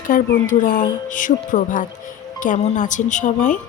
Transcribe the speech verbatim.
নমস্কার বন্ধুরা, সুপ্রভাত। কেমন আছেন সবাই?